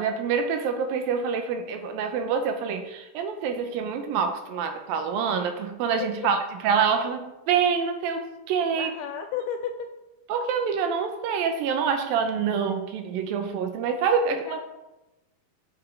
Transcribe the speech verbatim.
A primeira pessoa que eu pensei, eu falei, foi, eu, né, foi em você, eu falei, eu não sei se eu fiquei muito mal acostumada com a Luana, porque quando a gente fala de pra ela, ela fala, vem, não sei o quê. Uhum. Porque, amiga, eu não sei, assim, eu não acho que ela não queria que eu fosse, mas sabe, aquela